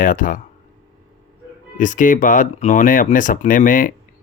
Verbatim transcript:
आया था। इसके बाद उन्होंने अपने सपने में